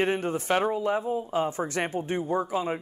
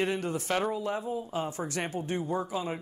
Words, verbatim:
get into the federal level, uh, for example, do work on a